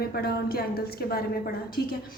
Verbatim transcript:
में पढ़ा, उनके एंगल्स के बारे में पढ़ा, ठीक है।